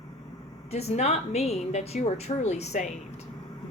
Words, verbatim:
does not mean that you are truly saved.